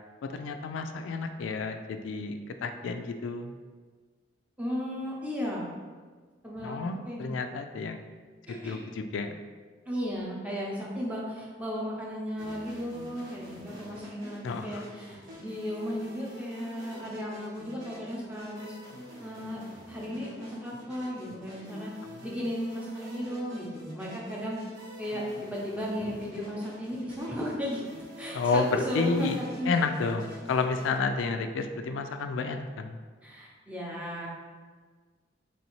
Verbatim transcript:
Oh ternyata masak enak ya, jadi ketagihan gitu. Mmm, iya. Sebe Oh, kayak ternyata ada yang jadi hobi juga. Iya, kayak misal ih ba bawa makanannya lagi dong, kayak gitu kan, atau masakin anaknya kayak Heeh. di rumah juga kayak ada anak aku juga kayak kadang suka request, eee, "Hari ini masak apa?" Gitu kan, misalkan, "Bikinin masakan ini dong," gitu. Mereka kadang kayak tiba-tiba ngirim video masak, "Ini bisa nggak?" Kayak gitu. Oh Aku berarti suruh masak ini. enak dong, kalau misalnya ada yang request berarti masakan Mbak enak kan? Ya.